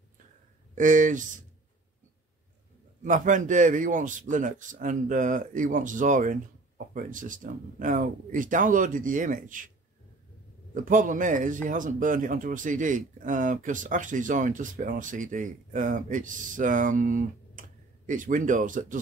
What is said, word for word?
is my friend Dave. He wants Linux and uh, he wants Zorin operating system. Now he's downloaded the image. The problem is he hasn't burned it onto a C D uh, because actually Zorin does fit on a C D. Uh, it's um, it's Windows that does